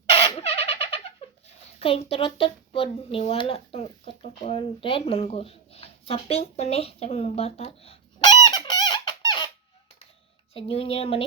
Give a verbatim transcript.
Kain terotot pod niwala tong katong red mango. Sa pink man eh, sa bata. Sa junior man eh.